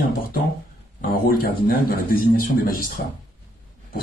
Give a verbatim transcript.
important, un rôle cardinal dans la désignation des magistrats.